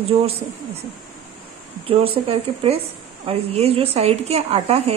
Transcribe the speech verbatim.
जोर से, ऐसे जोर से करके प्रेस। और ये जो साइड के आटा है